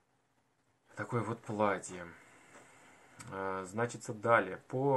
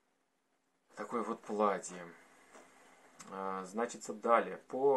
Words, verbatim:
Такое вот платье. Значит, далее. По